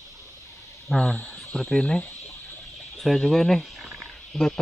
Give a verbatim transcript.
Nah seperti ini. Saya juga ini udah